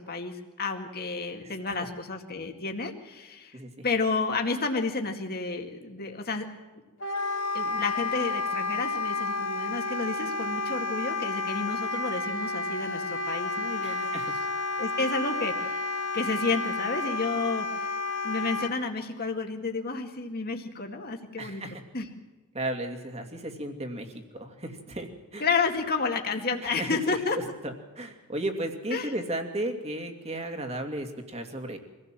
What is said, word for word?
país, aunque Sí, tenga las cosas que tiene, sí, sí, sí. pero a mí hasta me dicen así de de, o sea, eh, la gente extranjera sí me dice así como de: "No, es que lo dices con mucho orgullo", que dice que ni nosotros lo decimos así de nuestro país, ¿no? Y yo: "No, pues, es que es algo que que se siente", ¿sabes? Y yo me mencionan a México algo lindo y digo: "Ay, sí, mi México", ¿no? Así, qué bonito. Claro, le dices: "Así se siente México", este Claro, así como la canción. Sí, justo. Oye, pues, qué interesante, qué qué agradable escuchar sobre